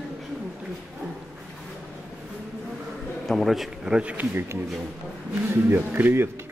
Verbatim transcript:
Там рачки, рачки какие-то сидят, креветки.